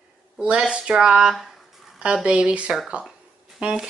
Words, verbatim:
let's draw a baby circle. Okay.